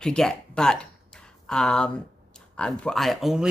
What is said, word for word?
to get, but um, I'm, I only